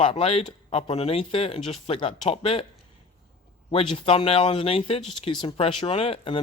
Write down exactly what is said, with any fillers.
back blade up underneath it and just flick that top bit. Wedge your thumbnail underneath it just to keep some pressure on it, and then